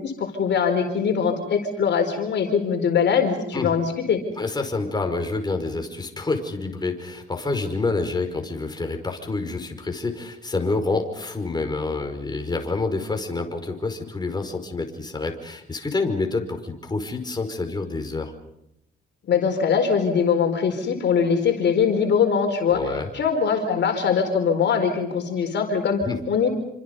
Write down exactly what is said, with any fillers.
Juste pour trouver un équilibre entre exploration et rythme de balade, si tu veux Mmh. en discuter. Ah ça, ça me parle, ouais, je veux bien des astuces pour équilibrer. Parfois, j'ai du mal à gérer quand il veut flairer partout et que je suis pressé. Ça me rend fou même, hein. Et il y a vraiment des fois, c'est n'importe quoi, c'est tous les vingt centimètres qui s'arrêtent. Est-ce que tu as une méthode pour qu'il profite sans que ça dure des heures? Mais dans ce cas-là, choisis des moments précis pour le laisser flairer librement, tu vois. Ouais. Puis encourage la marche à d'autres moments avec une consigne simple comme Mmh. on y